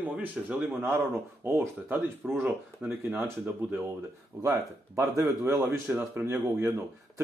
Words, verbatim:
više, želimo naravno ovo što je Tadić pružao na neki način da bude ovde. Gledajte, bar devet duela više naspram njegovog jednog.